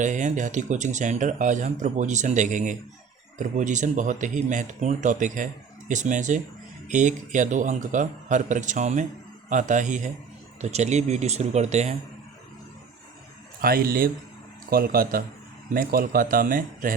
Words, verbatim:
रहे हैं देहाती कोचिंग सेंटर। आज हम प्रपोजिशन देखेंगे। प्रपोजिशन बहुत ही महत्वपूर्ण टॉपिक है। इसमें से एक या दो अंक का हर परीक्षाओं में आता ही है। तो चलिए वीडियो शुरू करते हैं। आई लिव कोलकाता, मैं कोलकाता में रहता